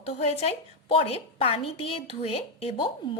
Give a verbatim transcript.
হয়ে যায়। পরে পানি দিয়ে ধুয়ে এবং